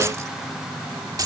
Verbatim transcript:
(no speech)